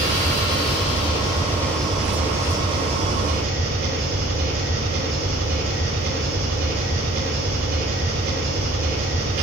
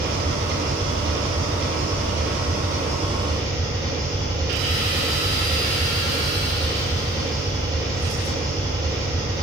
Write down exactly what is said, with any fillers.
(no speech)